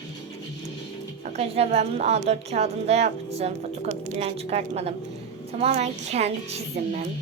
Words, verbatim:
Arkadaşlar ben bunu A dört kağıdında yaptım. Fotokopi falan çıkartmadım. Tamamen kendi çizimim.